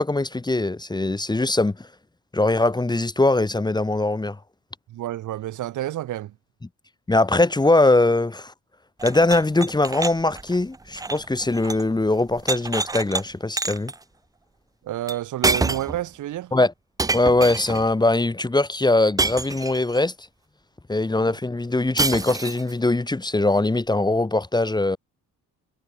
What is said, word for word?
pas comment expliquer. C'est c'est juste, ça me... Genre, il raconte des histoires et ça m'aide à m'endormir. Je vois, je vois. Mais c'est intéressant quand même. Mais après, tu vois, euh, pff, la dernière vidéo qui m'a vraiment marqué, je pense que c'est le, le reportage d'Inoxtag, là. Je sais pas si t'as vu. Euh, sur le Mont Everest, tu veux dire? Ouais. Ouais, ouais, c'est un, bah, un YouTuber qui a gravi le mont Everest. Et il en a fait une vidéo YouTube, mais quand je te dis une vidéo YouTube, c'est genre limite un reportage. euh,